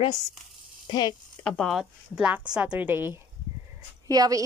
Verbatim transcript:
Let's pick about Black Saturday. We have